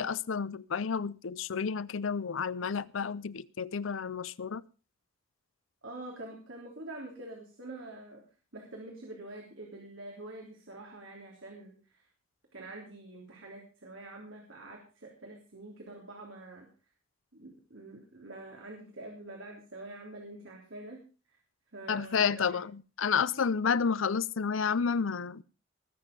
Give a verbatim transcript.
أصلا وتطبعيها وتنشريها كده وعلى الملأ بقى وتبقي الكاتبة المشهورة. اه، كان كان المفروض اعمل كده، بس انا ما اهتمتش بالرواية دي بالهواية دي الصراحة، يعني عشان كان عندي امتحانات ثانوية عامة، فقعدت ثلاث سنين كده أربعة ما ما عندي اكتئاب ما بعد الثانوية عامة اللي انتي عارفاه ده. ف عارفاه طبعا. أنا أصلا بعد ما خلصت ثانوية عامة ما